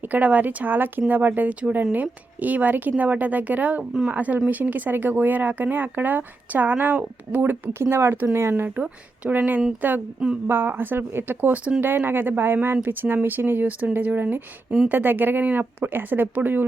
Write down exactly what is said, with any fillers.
ఇక్కడ వరి చాలా కింద పడ్డది చూడండి. ఈ వరి కింద పడ్డ దగ్గర అసలు మిషన్కి సరిగ్గా గోయ రాకనే అక్కడ చాలా ఊడి కింద పడుతున్నాయి అన్నట్టు. చూడండి ఎంత బా అసలు ఎట్లా కోస్తుంటే నాకైతే భయమే అనిపించింది ఆ మిషన్ని చూస్తుంటే. చూడండి ఇంత దగ్గరగా నేను అప్పుడు అసలు ఎప్పుడు